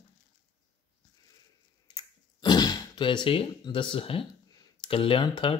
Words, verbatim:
तो ऐसे दस हैं, कल्याण था